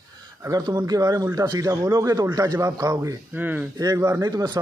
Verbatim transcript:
अगर तुम उनके बारे में उल्टा सीधा बोलोगे तो उल्टा जवाब खाओगे। एक बार नहीं तुम्हें